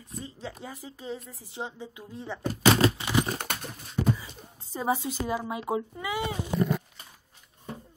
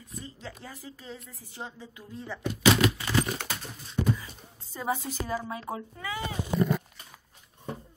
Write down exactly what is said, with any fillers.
Sí, ya, ya sé que es decisión de tu vida. Se va a suicidar Michael. No.